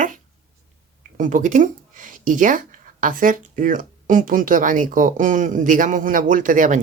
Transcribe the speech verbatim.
un poquitín y ya hacer un punto de abanico, un, digamos una vuelta de abanico.